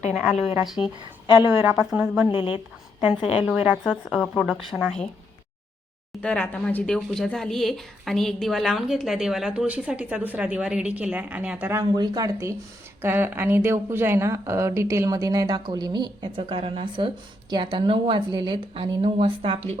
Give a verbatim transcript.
ॲलोवेराशी ॲलोवेरापासूनच बनलेले आहेत, त्यांचं ॲलोवेराचंच प्रोडक्शन आहे. तर आता माझी देवपूजा झाली आहे आणि एक दिवा लावून घेतला आहे देवाला, तुळशीसाठीचा दुसरा दिवा रेडी केला आहे आणि आता रांगोळी काढते. का आणि देवपूजा आहे ना डिटेलमध्ये नाही दाखवली मी, याचं कारण असं की आता नऊ वाजलेले आहेत आणि नऊ वाजता आपली